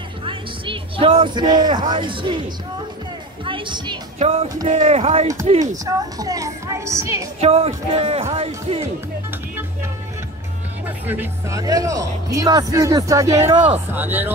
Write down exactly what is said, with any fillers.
消費税廃止。消費税廃止。消費税廃止。今すぐ下げろ。今すぐ下げろ。下げろ。